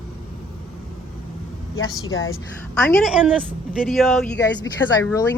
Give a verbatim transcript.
Yes, you guys. I'm going to end this video, you guys, because I really